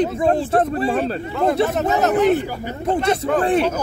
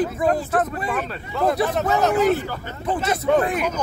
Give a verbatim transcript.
Bro, just wait. Muhammad. Bro, just wait. Bro, just wait.